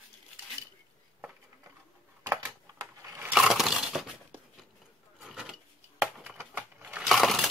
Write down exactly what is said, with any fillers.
(no speech)